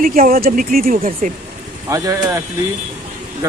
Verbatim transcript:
क्या हुआ जब निकली थी वो घर से? आज एक्चुअली